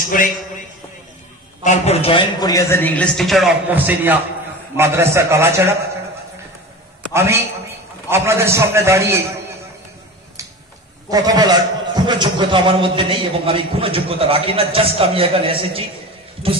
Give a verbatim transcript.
করে তারপর জয়েন করি age N English teacher of Muhsinia মাদ্রাসা কালাচাড়া। আমি আপনাদের সামনে দাঁড়িয়ে কথা বলার কোনো যোগ্যতা আমার মধ্যে নেই এবং আমি কোনো যোগ্যতা রাখি না। জাস্ট আমি এখানে এসেছি টু